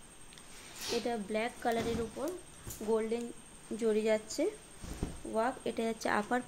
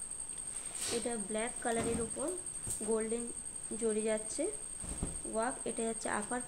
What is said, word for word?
এটা ব্ল্যাক কালারের উপর গোল্ডেন জড়ি যাচ্ছে ওয়ার্ক। এটা যাচ্ছে আপার